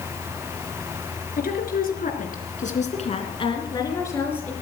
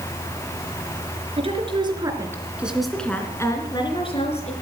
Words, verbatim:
Enter Caputo's apartment, dismiss the cat, and, letting ourselves